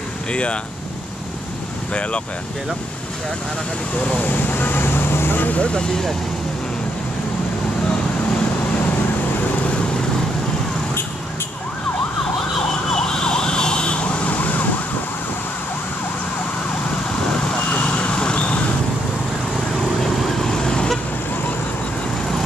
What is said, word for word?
Iya. Belok ya. Belok ke arah Kalidoro. Kalidoro udah sini tadi. Hmm.